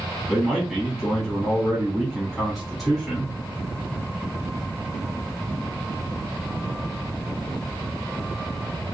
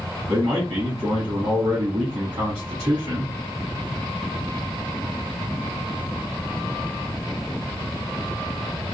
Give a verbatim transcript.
They might be joined to an already weakened constitution.